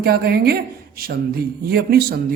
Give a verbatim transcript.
क्या कहेंगे? संधि। ये अपनी संधि